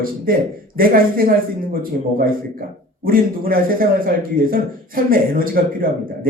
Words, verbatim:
것인데 내가 희생할 수 있는 것 중에 뭐가 있을까? 우리는 누구나 세상을 살기 위해서는 삶의 에너지가 필요합니다.